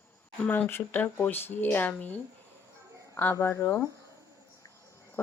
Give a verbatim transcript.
মাংসটা কষিয়ে আমি আবারও